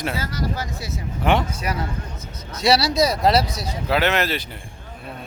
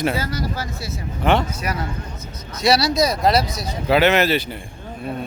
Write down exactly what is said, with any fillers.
గడమే చేసినాయి.